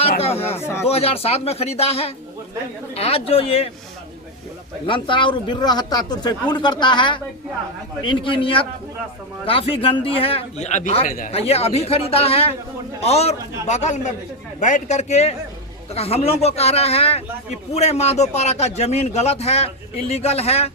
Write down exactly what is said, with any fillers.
दो हजार सात में खरीदा है। आज जो ये लंतरा और बिर्रा हत्ता तुझसे कौन करता है, इनकी नियत काफी गंदी है। ये अभी खरीदा है, ये अभी खरीदा है और बगल में बैठ करके हम लोगों को कह रहा है कि पूरे माधोपारा का जमीन गलत है, इलीगल है।